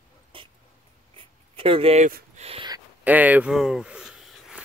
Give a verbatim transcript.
to live ever.